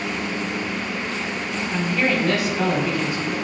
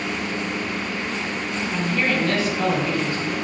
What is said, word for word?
I'm hearing this. Oh, he is